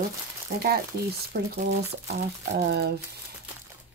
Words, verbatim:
I got these sprinkles off of